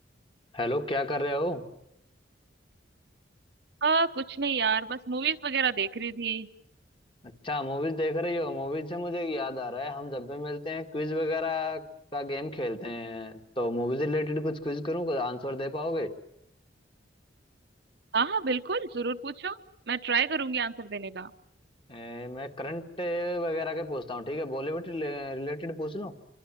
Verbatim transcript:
Hello, क्या कर रहे हो? हाँ, कुछ नहीं यार, बस मूवीज वगैरह देख रही थी। अच्छा, मूवीज देख रही हो। मूवीज से मुझे याद आ रहा है, हम जब भी मिलते हैं क्विज वगैरह का गेम खेलते हैं, तो मूवीज रिलेटेड कुछ क्विज करूँ, कुछ आंसर दे पाओगे? हाँ हाँ, बिल्कुल जरूर पूछो। मैं ट्राई करूंगी आंसर देने का। ए, मैं करंट वगैरह के पूछता हूँ, ठीक है? बॉलीवुड रिलेटेड पूछ लूँ?